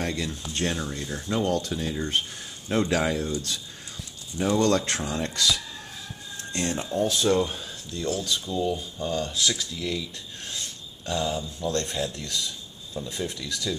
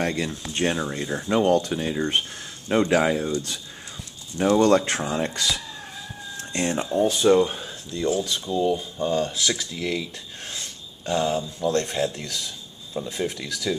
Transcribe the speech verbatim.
wagon generator. No alternators, no diodes, no electronics, and also the old school uh, sixty-eight, um, well, they've had these from the fifties too,